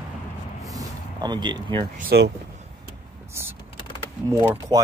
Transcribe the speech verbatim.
I'm gonna get in here so it's more quiet.